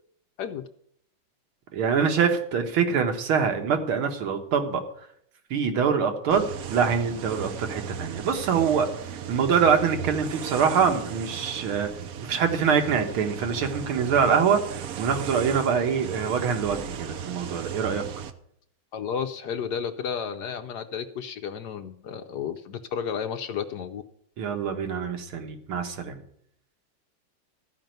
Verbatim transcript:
حلو ده. يعني انا شايف الفكره نفسها، المبدأ نفسه لو اتطبق في دوري الابطال، لا هينقل دوري الابطال حته تانيه. بص هو الموضوع ده لو قعدنا نتكلم فيه بصراحه مش مفيش حد فينا هيقنع التاني، فانا شايف ممكن ننزل على القهوه وناخد راينا بقى ايه وجها لوجه كده في الموضوع ده، ايه رايك؟ خلاص حلو ده، لو كده لا يا عم نعدي عليك وش كمان ون- ونتفرج على اي ماتش دلوقتي موجود. يلا بينا، انا مستنيك، مع السلامه.